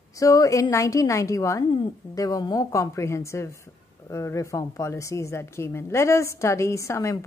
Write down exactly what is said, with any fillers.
So in nineteen ninety-one, there were more comprehensive uh, reform policies that came in. Let us study some important